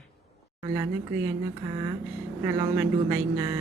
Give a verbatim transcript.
เอาแล้วนักเรียนนะคะเราลองมาดูใบงาน